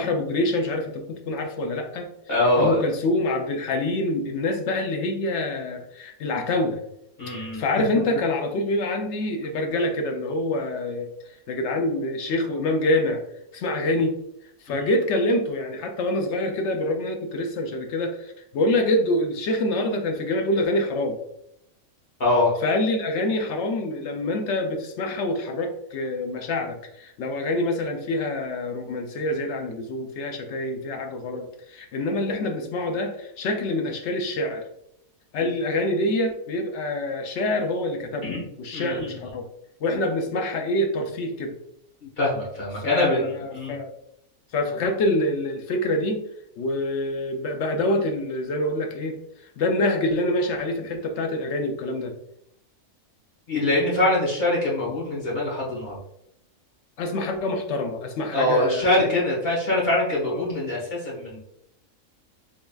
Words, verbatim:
ابو جريشه، مش عارف انت ممكن تكون عارفه ولا لا. ام اه. كلثوم، عبد الحليم، الناس بقى اللي هي العتاوله. امم فعارف انت كان على طول بيبقى عندي برجله كده، اللي هو يا جدعان شيخ وامام جامع اسمع اغاني. فجيت كلمته يعني حتى وانا صغير كده، بالرغم ان انا كنت لسه مش قد كده، بقول له يا جدو الشيخ النهارده كان في الجامع بيقول الاغاني حرام. اه. فقال لي الاغاني حرام لما انت بتسمعها وتحرك مشاعرك. لو اغاني مثلا فيها رومانسيه زياده عن اللزوم، فيها شتايم، فيها حاجه غلط. انما اللي احنا بنسمعه ده شكل من اشكال الشعر. قال لي الاغاني ديت بيبقى شاعر هو اللي كتبها، والشعر مش حرام، واحنا بنسمعها ايه ترفيه كده. فاهمك فاهمك ف... انا بن... ف... مم. ف- فخدت ال- ال- الفكره دي، وبقى دوت ال- زي ما اقول لك ايه، ده النهج اللي انا ماشي عليه في الحته بتاعت الاغاني والكلام ده. لان فعلا الشعر كان موجود من زمان لحد النهارده. اسمع حاجه محترمه، اسمع اه، حاجه. الشعر كده فعلا، الشعر فعلا كان موجود من اساسا من